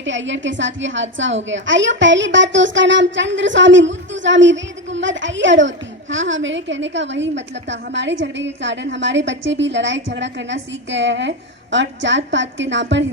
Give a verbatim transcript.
अय्यर के साथ ये हादसा हो गया। अय्यो पहली बात तो उसका नाम चंद्र स्वामी मुत्तु स्वामी वेद गुम्बद अय्यर होती। हाँ हाँ मेरे कहने का वही मतलब था। हमारे झगड़े के कारण हमारे बच्चे भी लड़ाई झगड़ा करना सीख गए हैं और जात पात के नाम पर